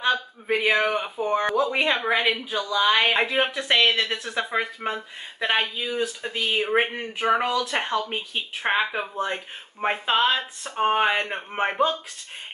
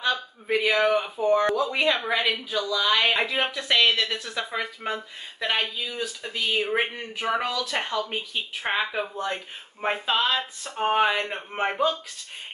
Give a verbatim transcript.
up video for what we have read in July. I do have to say that this is the first month that I used the written journal to help me keep track of like my thoughts on my books